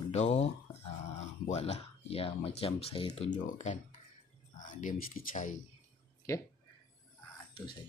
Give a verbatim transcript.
do uh, buatlah yang macam saya tunjukkan, uh, dia mesti cair. Okey, uh, tu saja.